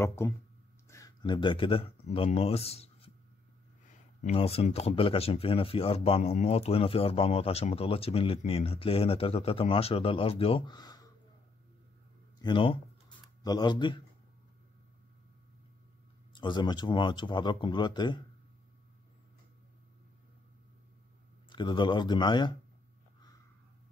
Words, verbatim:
رقم هنبدأ كده. ده الناقص ناقص، انت تاخد بالك عشان في هنا في اربع نقط وهنا في اربع نقط عشان ما تغلطش بين الاتنين. هتلاقي هنا تلاتة وتلاتة من عشرة، ده الارضي اهو، هنا اهو ده الارضي، وزي ما تشوفوا هتشوفوا حضراتكم دلوقتي اهي كده، ده الارضي معايا.